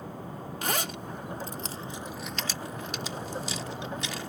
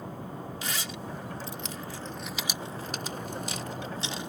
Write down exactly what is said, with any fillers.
(no speech)